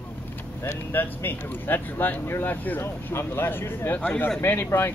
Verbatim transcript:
Then that's me. That's your last shooter. I'm the last shooter? Yep, so Are you ready? Manny Bryan.